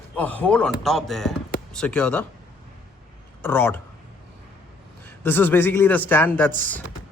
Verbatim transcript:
a hole on top there, secure the rod. This is basically the stand that's